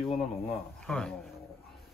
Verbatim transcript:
要なのが、はい、あの